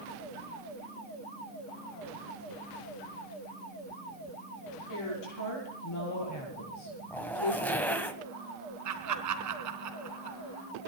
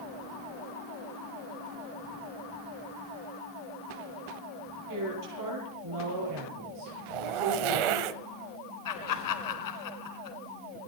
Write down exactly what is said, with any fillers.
Pair tart, mellow apples.